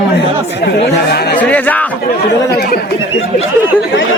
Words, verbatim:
सूर्य जा